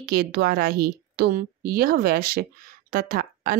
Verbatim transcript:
के द्वारा ही तुम यह वैश्य तथा